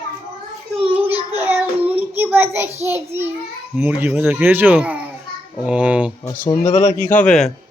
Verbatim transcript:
মুরগি ভাজা খেয়েছি। মুরগি ভাজা খেয়েছো? ও, আর সন্ধ্যাবেলা কি খাবে?